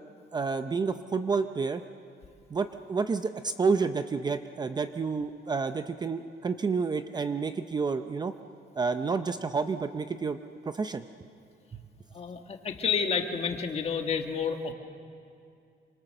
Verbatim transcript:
uh, being a football player, what what is the exposure that you get, uh, that you uh, that you can continue it and make it your, you know, uh, not just a hobby but make it your profession? Uh, actually, like you mentioned, you know, there's more